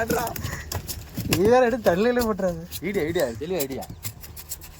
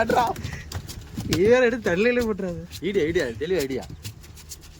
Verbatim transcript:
நீ வேற எடுத்து தண்ணியில போட்டுறாது. ஐடியா ஐடியா தெளிவா ஐடியா